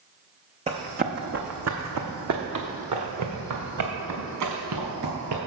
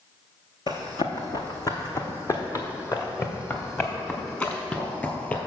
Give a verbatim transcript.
(no speech)